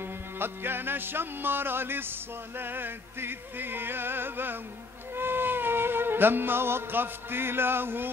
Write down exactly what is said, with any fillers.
قد كان شمر للصلاة ثيابه لما وقفت له